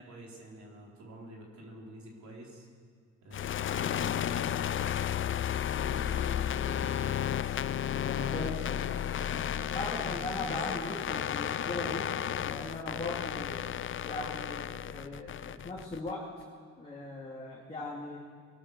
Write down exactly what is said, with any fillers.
كويس يعني انا طول عمري بتكلم انجليزي كويس. أعتقد إن أنا هيبقى عندي مشكلة في المشكلة دي، لأن أنا برضه يعني آه، في نفس الوقت آه، يعني